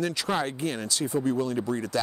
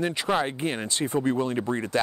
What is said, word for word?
then try again and see if he'll be willing to breed at that.